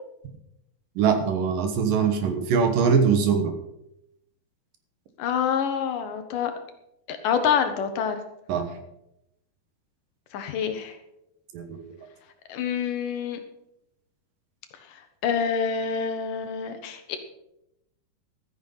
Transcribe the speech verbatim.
لا، هو اصلا زهرة مش موجود، في عطارد والزهرة. اه عط... عطارد عطارد. صح. صحيح. يلا. أمم... آه...